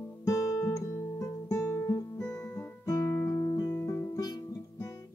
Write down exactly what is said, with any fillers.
(no speech)